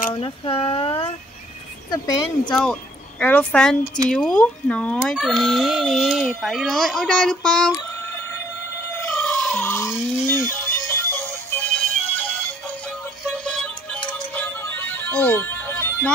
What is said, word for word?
เรานะคะจะเป็นเจ้าเอโลแฟนจิ๋วน้อยตัวนี้นี่ไปเลยเอาได้หรือเปล่าโอ้